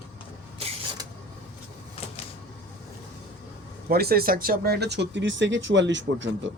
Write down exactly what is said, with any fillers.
Body size থাকছে আপনার এটা ছত্রিশ থেকে চুয়াল্লিশ পর্যন্ত।